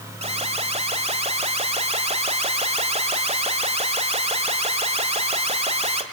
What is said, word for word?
(no speech)